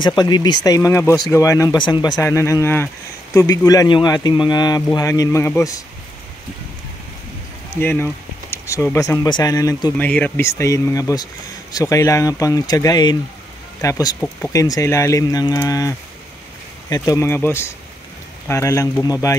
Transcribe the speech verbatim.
Sa pagbibistay mga boss, gawa ng basang-basa na ng uh, tubig ulan yung ating mga buhangin mga boss. Yan o. So basang-basa na ng tubig, mahirap bistayin mga boss. So kailangan pang tiyagain, tapos pukpukin sa ilalim ng uh, eto mga boss, para lang bumaba